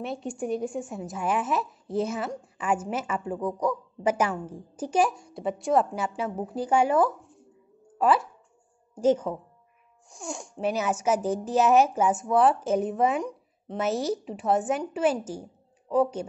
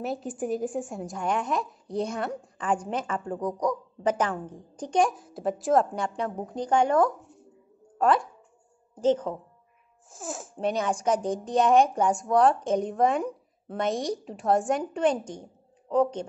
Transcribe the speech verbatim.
में किस तरीके से समझाया है ये हम आज मैं आप लोगों को बताऊंगी। ठीक है, तो बच्चों अपना अपना बुक निकालो और देखो। मैंने आज का डेट दिया है क्लास वर्क इलेवन मई टू थाउजेंड ट्वेंटी। ओके।